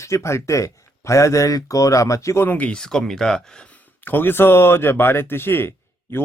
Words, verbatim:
출입할 때 봐야 될 걸 아마 찍어 놓은 게 있을 겁니다. 거기서 이제 말했듯이